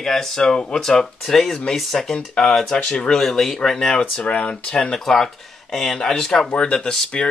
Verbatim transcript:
Hey guys, so what's up? Today is May second. Uh, it's actually really late right now. It's around ten o'clock, and I just got word that the Spirit